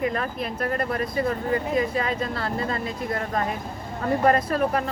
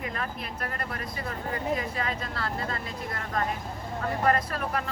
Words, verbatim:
केला की यांच्याकडे बरेचसे गरजू व्यक्ती असे आहेत ज्यांना अन्नधान्याची गरज आहे. आम्ही बऱ्याचशा लोकांना